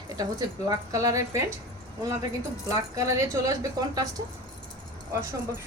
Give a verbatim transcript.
এটা হচ্ছে ব্ল্যাক কালারের প্যান্ট, ওনাটা কিন্তু ব্ল্যাক কালারে চলে আসবে কন্ট্রাস্টে, অসম্ভব